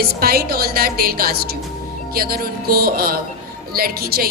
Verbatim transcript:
Despite all that, they'll cast you. कि अगर उनको लड़की चाहिए